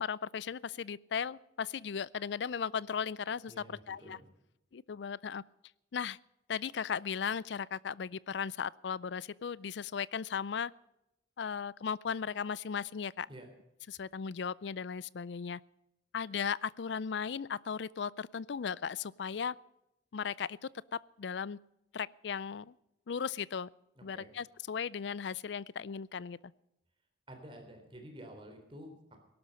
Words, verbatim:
Orang perfeksionis pasti detail, pasti juga kadang-kadang memang controlling karena susah Iya, percaya, betul. gitu banget, heeh. Nah, tadi Kakak bilang cara Kakak bagi peran saat kolaborasi itu disesuaikan sama, eee, kemampuan mereka masing-masing ya, Kak, Iya. sesuai tanggung jawabnya dan lain sebagainya. Ada aturan main atau ritual tertentu nggak, Kak, supaya mereka itu tetap dalam track yang lurus gitu, Oke. ibaratnya sesuai dengan hasil yang kita inginkan gitu? Ada ada. Jadi di awal itu ak